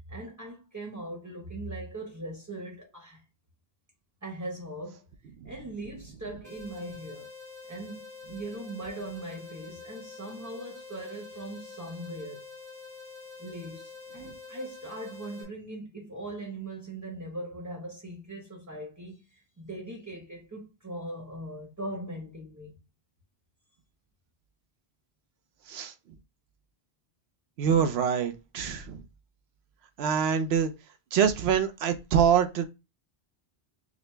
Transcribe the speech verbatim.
and I came out looking like a wrestled a hedgehog and leaves stuck in my hair and you know mud on my face and somehow a squirrel from somewhere leaves. And I start wondering in- if all animals in the neighborhood have a secret society dedicated to tro- uh, tormenting me. You're right. And uh, just when I thought